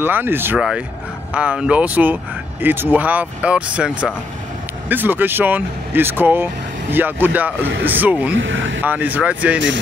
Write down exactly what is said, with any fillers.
Land is dry, and also it will have health center. This location is called Yagoda Zone, and it's right here in a